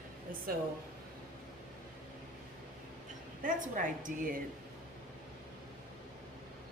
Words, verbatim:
And so that's what I did